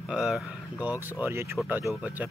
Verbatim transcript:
dogs और ये छोटा जो बच्चा